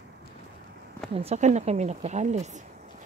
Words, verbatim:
Saan na kami nakaalis?